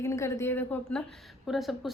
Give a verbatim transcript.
Clean कर दिया। देखो अपना पूरा सब कुछ